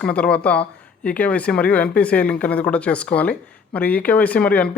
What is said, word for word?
చేసుకున్న తర్వాత ఈకేవైసీ మరియు ఎన్పిసిఐ లింక్ అనేది కూడా చేసుకోవాలి. మరి ఈకేవైసీ మరియు ఎన్పి